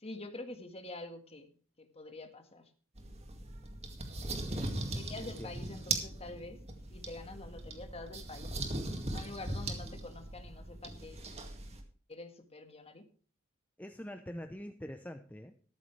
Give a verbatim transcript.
Sí, yo creo que sí sería algo que, que podría pasar. Te irías del país entonces tal vez, si te ganas la lotería te vas del país a un lugar donde no te conozcan y no sepan que eres súper millonario. Es una alternativa interesante, ¿eh?